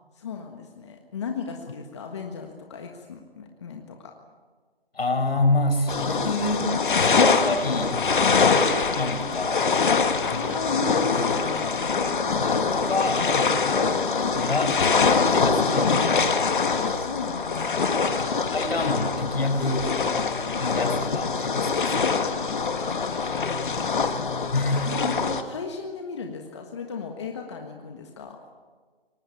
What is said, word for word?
そうなんですね。何が好きですか？アベンジャーズとか X メンとか。ああ、まあ、それで言うと、やっぱり、なんか、あの、まあ、僕は、ブラックっていうので、スパイダーマンの敵役のやつが結構好きですね。配信で見るんですか？それとも映画館に行くんですか？